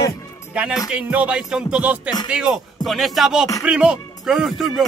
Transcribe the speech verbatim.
Gana el que innova y son todos testigos. Con esa voz, primo, que esto no.